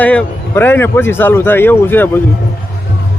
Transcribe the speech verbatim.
ભરાઈને પછી ચાલુ થાય એવું છે બધું.